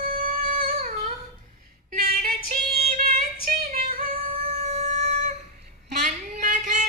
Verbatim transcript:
నడచి వచ్చిన